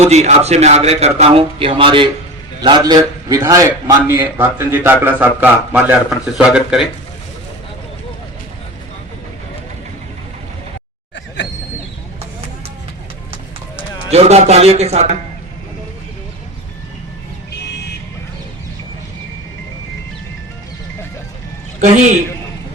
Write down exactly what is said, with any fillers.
जी आपसे मैं आग्रह करता हूं कि हमारे लाडले विधायक माननीय भागचंद जी टाकड़ा साहब का माल्यार्पण से स्वागत करें। जोरदार तालियों के साथ कहीं